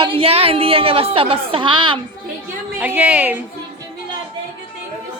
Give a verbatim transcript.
Yan, hindi yan basta-basta ham. Again.